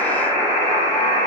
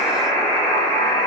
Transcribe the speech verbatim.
(no speech)